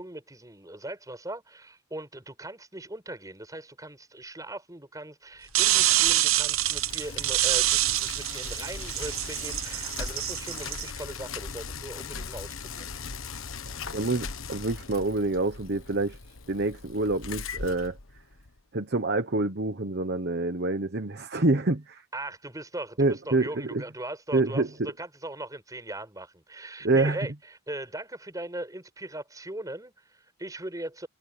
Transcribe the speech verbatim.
mit diesem Salzwasser und du kannst nicht untergehen. Das heißt, du kannst schlafen, du kannst in dich gehen, du kannst mit dir im, äh, mit, mit mir im Rhein äh, begehen. Also das ist schon eine wirklich tolle Sache. Das solltest du unbedingt mal ausprobieren. Da muss ich wirklich mal unbedingt ausprobieren. Vielleicht den nächsten Urlaub nicht äh, zum Alkohol buchen, sondern äh, in Wellness investieren. Ach, du bist doch, du bist doch jung, du, du, hast doch, du, hast, du kannst es auch noch in zehn Jahren machen. Ja. Hey, hey äh, danke für deine Inspirationen. Ich würde jetzt